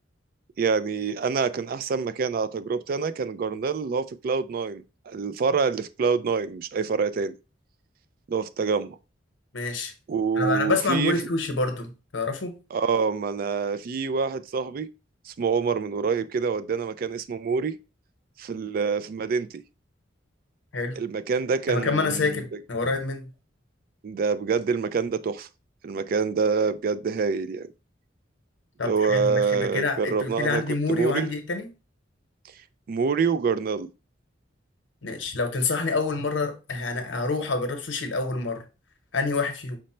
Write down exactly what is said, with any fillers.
يعني أنا كان أحسن مكان على تجربتي أنا كان جارنيل اللي هو في كلاود ناين، الفرع اللي في كلاود ناين مش أي فرع تاني، اللي هو في التجمع. ماشي. انا أنا بسمع عن وفي بولي سوشي برضو، تعرفه؟ اه ما أنا في واحد صاحبي اسمه عمر من قريب كده ودانا مكان اسمه موري في ال- في مدينتي. حلو. المكان ده ده كان مكان ما انا ساكن، انا قريب منه. ده بجد المكان ده تحفة. المكان ده بجد هايل يعني. طب هو حلو، ماشي. يبقى كده انت قلت جربناه، لي أنا عندي كنت موري وعندي موري ايه تاني؟ موري وجرنال. ماشي. لو تنصحني اول مره انا اروح اجرب سوشي لاول مره، انهي واحد فيهم؟